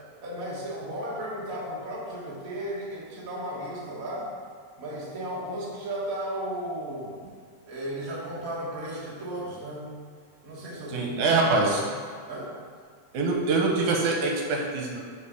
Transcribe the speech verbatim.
Mas o bom é perguntar para o próprio G P T, ele te dá uma lista lá, mas tem alguns que já dá o... ele já compara o preço de todos, né? Não sei se eu... Sim, é rapaz. É? Eu, não, eu não tive essa expertise